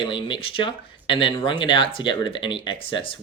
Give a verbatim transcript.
saline mixture and then wrung it out to get rid of any excess